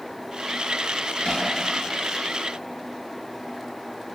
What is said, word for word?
(no speech)